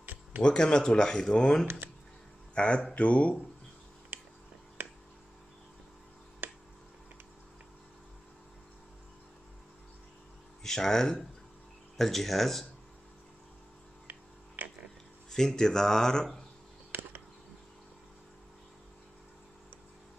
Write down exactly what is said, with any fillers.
وكما تلاحظون أعدت إشعال الجهاز في انتظار